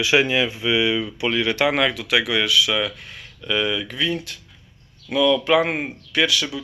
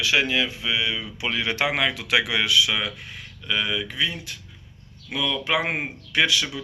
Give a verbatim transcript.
Zawieszenie w poliuretanach, do tego jeszcze gwint. No, plan pierwszy był